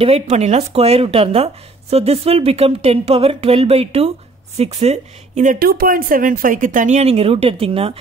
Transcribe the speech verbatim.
Divide பண்ணிடலாம் square ரூட்டாக இருந்தால். So this will become ten power twelve by to six. இந்த two point seven ஃபைவ்க்கு தனியாக நீங்கள் ரூட் எடுத்திங்கன்னா